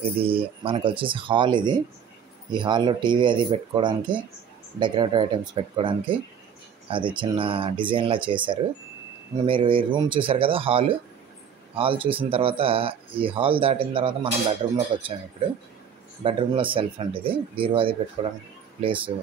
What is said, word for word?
ఇది మనకు వచ్చేసి హాల్. ఇది ఈ హాల్లో టీవీ అది పెట్టుకోవడానికి, డెకరేటివ్ ఐటమ్స్ పెట్టుకోవడానికి అది చిన్న డిజైన్లా చేశారు. ఇంకా మీరు ఈ రూమ్ చూసారు కదా, హాల్ హాల్ చూసిన తర్వాత ఈ హాల్ దాటిన తర్వాత మనం బెడ్రూమ్లోకి వచ్చాము. ఇప్పుడు బెడ్రూమ్లో సెల్ఫ్ అంటే ఇది బీరువా అది పెట్టుకోవడానికి ప్లేస్